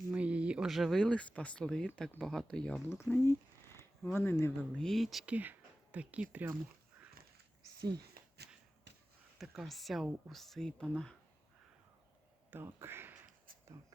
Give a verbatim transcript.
Ми її оживили, спасли, так багато яблук на ній. Вони невеличкі, такі прямо всі, така вся усипана. Так, так.